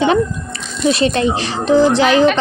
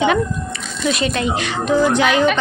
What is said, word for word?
তো সেটাই। তো যাই হোক